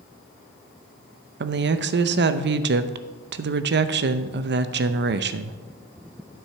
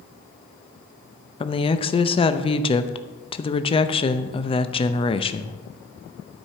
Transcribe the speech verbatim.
from the exodus out of Egypt to the rejection of that generation.